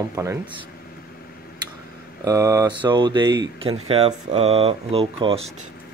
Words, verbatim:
components, uh, so they can have uh, low cost